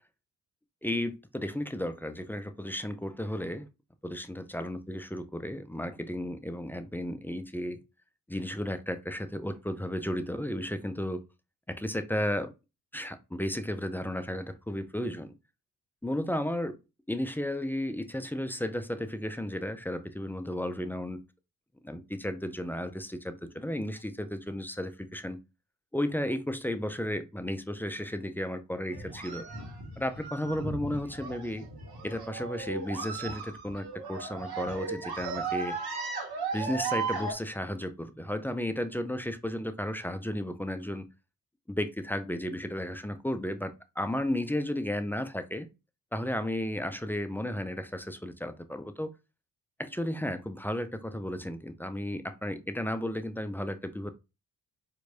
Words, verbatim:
এইটা তো ডেফিনিটলি দরকার। যেকোনো একটা প্রতিষ্ঠান করতে হলে প্রতিষ্ঠানটা চালানো থেকে শুরু করে মার্কেটিং এবং অ্যাডমিন এই যে জিনিসগুলো একটা একটার সাথে ওতপ্রোতভাবে জড়িত, এই বিষয়ে কিন্তু এটলিস্ট একটা সা বেসিক লেভেলের ধারণা থাকাটা খুবই প্রয়োজন। মূলত আমার ইনিশিয়ালি ইচ্ছা ছিল সেটা সার্টিফিকেশন যেটা সারা পৃথিবীর মধ্যে ওয়ার্ল্ড রিনাউন্ড আ টিচারদের জন্য, আইএলটিএস টিচারদের জন্য, ইংলিশ টিচারদের জন্য সার্টিফিকেশন ওইটা এই কোর্সটা এই বছরে বা নেক্সট বছরের শেষের দিকে আমার করার ইচ্ছা ছিল। বাট আপনার কথা বলার পরে মনে হচ্ছে মেবি এটার পাশাপাশি বিজনেস রিলেটেড কোনো একটা কোর্স আমার করা উচিত যেটা আমাকে বিজনেস সাইডটা বুঝতে সাহায্য করবে। হয়তো আমি এটার জন্য শেষ পর্যন্ত কারো সাহায্য নিবো। কোনো একজন ব্যক্তি থাকবে যে বিষয়টা দেখাশোনা করবে। বাট আমার নিজের যদি জ্ঞান না থাকে, তাহলে আমি আসলে মনে হয় না এটা সাকসেসফুলি চালাতে পারব। তো অ্যাকচুয়ালি হ্যাঁ, খুব ভালো একটা কথা বলেছেন কিন্তু। আমি আপনার এটা না বললে কিন্তু আমি ভালো একটা বিপদ